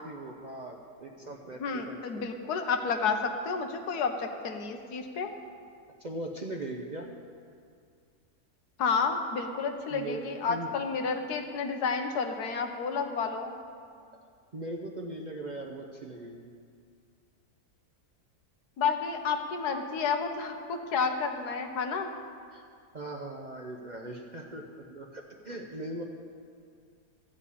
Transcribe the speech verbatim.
होगा एक साथ बैठ के हम्म बिल्कुल आप लगा सकते हो, मुझे कोई ऑब्जेक्शन नहीं इस चीज पे। अच्छा वो अच्छी लगेगी क्या? हाँ बिल्कुल अच्छी मेरे लगेगी, आजकल मिरर के इतने डिजाइन चल रहे हैं, आप वो लगवा लो। मेरे को तो नहीं लग रहा यार वो अच्छी लगेगी। बाकी आपकी मर्जी है, वो तो आपको क्या करना है है ना। हाँ हाँ हाँ, ये तो है नहीं मतलब